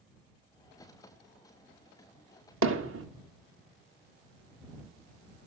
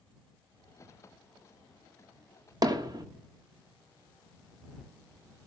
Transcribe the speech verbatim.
(no speech)